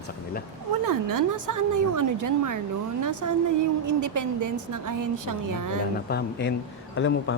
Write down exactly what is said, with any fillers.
sa kanila? Wala na. Nasaan na yung ano dyan, Marlon? Nasaan na yung independence ng ahensyang yan? Wala na, Pam. And alam mo, Pam,